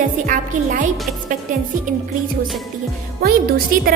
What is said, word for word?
जैसे आपकी life expectancy increase हो सकती है। वहीं दूसरी तरफ